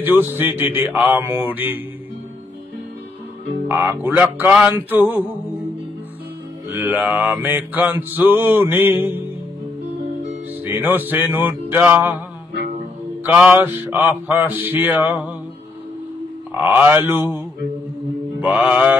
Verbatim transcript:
Giusti di amori, aku la canto la me canzoni, sino se nuda cash afashia alu bar